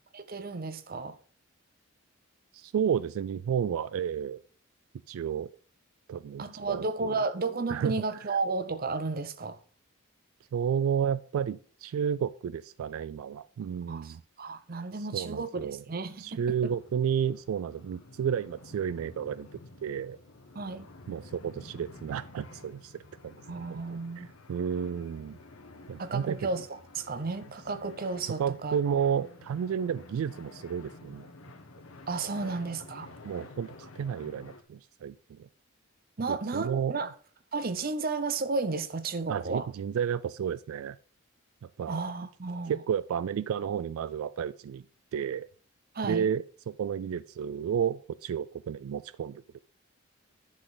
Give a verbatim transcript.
れてるんですか？そうですね。日本は、ええ一応、多分あとは一番どこが、どこの国が強豪とかあるんですか？競合はやっぱり中国ですかね、今は。うあ、そん。っか。なんでもそう中国でなんですよ。すね。中国に、そうなんですよ。みっつぐらい今強いメーカーが出てきて、はい。もうそこと熾烈な争いをしてるって感じでうすね、本当に。ん。うーん。いや価格競争ですかね。価格競価争とか。格も、単純にでも技術もすごいですね、もあ、そうなんですか。う。もう本当勝てないぐらいになってきました、最近は。で、な、なん、な、その、やっぱり人材がすごいんですか、中国あ、じ、は。人材がやっぱすごいですね。やっぱ、ああ、結構やっぱアメリカの方にまず若いうちに行って、はい。で、そこの技術をこう中国国内に持ち込んでくる。